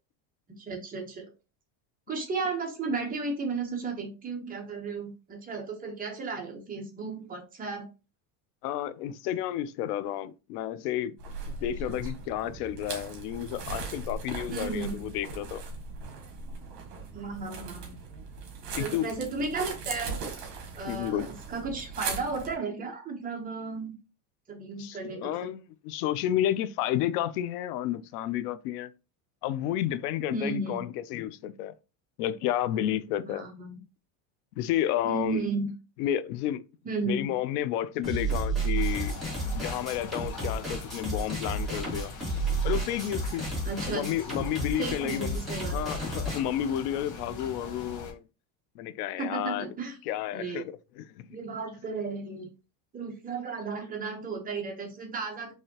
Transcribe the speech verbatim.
अच्छा, अच्छा, अच्छा। कुछ नहीं यार, बस मैं बैठी हुई थी, मैंने सोचा देखती हूँ क्या कर रहे हो। अच्छा, तो फिर क्या चला रहे हो, फेसबुक, व्हाट्सएप? इंस्टाग्राम यूज कर रहा था। मैं ऐसे ही देख रहा था कि क्या चल रहा है, न्यूज आजकल काफी न्यूज आ रही है, तो वो देख रहा था। हाँ हाँ हाँ। कि तो तू। वैसे तुम्हें क्या लगता है, हम्म, बोल। अ, इसका कुछ फायदा होता है क्या, मतलब अ, जब यूज करने के बाद? सोशल मीडिया के फायदे काफी हैं और नुकसान भी काफी हैं। अब वही डिपेंड करता है कि हम्म कौन हम्म। कैसे यूज करता है या क्या बिलीव करता है। हाँ हाँ। जैसे अम, हम्म मे, जैसे मेरी हम्म। मॉम ने व्हाट्सएप पे देखा कि जहां मैं रहता हूँ उसके आसपास उसने बॉम्ब प्लान कर दिया, और वो फेक न्यूज थी। तो अच्छा, मम्मी मम्मी बिलीव करने फेक लगी। न्यूज़ मम्मी, है। हाँ मम्मी बोल रही है "अरे भागो भागो"। मैंने कहा यार क्या है। अरे, ये बात तो है ही। सूचना का आदान प्रदान तो होता ही रहता है, जैसे ताजा